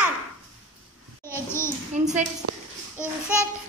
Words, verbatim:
Insects. Insect.